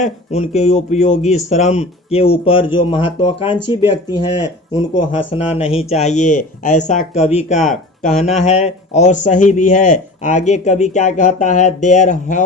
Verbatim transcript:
उनके उपयोगी श्रम के ऊपर जो महत्वाकांक्षी व्यक्ति हैं उनको हंसना नहीं चाहिए, ऐसा कवि का कहना है और सही भी है। आगे कवि क्या कहता है, देयर